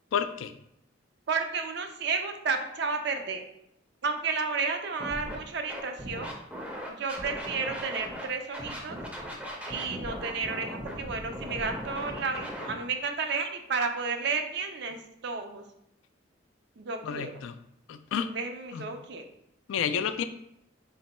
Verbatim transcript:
¿Por qué? Porque uno ciego está echado a perder. Aunque las orejas te van a dar mucha orientación, yo prefiero tener tres ojitos y no tener orejas porque, bueno, si me gasto la... A mí me encanta leer y para poder leer bien necesito ojos. Yo Correcto. Quiero. Ven mis ojos quiero. Mira, yo lo pienso